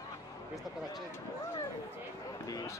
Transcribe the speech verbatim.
Questa per la cena. Bellissimo.